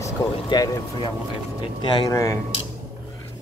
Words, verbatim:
Este aire enfriamos, este aire